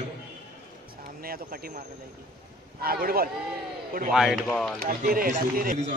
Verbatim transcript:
सामने या तो कटी मारने जाएगी। हाँ good ball, good wide ball.